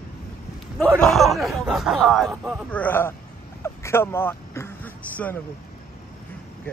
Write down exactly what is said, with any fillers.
No, no, oh, no, no. Come on, bruh. Come on. Son of a...